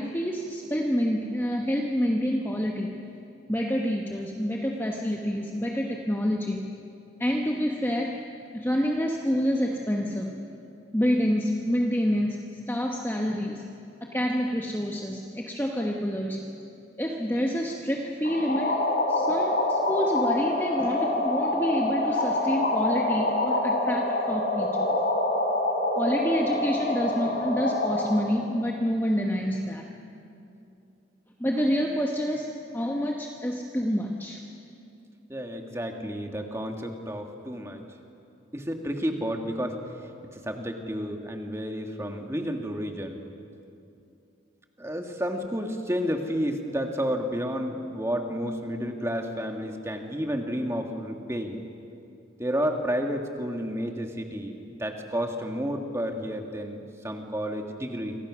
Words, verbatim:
These will main, uh, help maintain quality, better teachers, better facilities, better technology. And to be fair, running a school is expensive. Buildings, maintenance, staff salaries, academic resources, extracurriculars. If there's a strict fee limit, some schools worry they won't, won't be able to sustain quality or attract top teachers. Quality education does not does cost money, but no one denies that. But the real question is how much is too much? Yeah, exactly. The concept of too much is a tricky part because it's subjective and varies from region to region. Uh, some schools change the fees that are beyond what most middle class families can even dream of paying. There are private schools in major city that cost more per year than some college degree.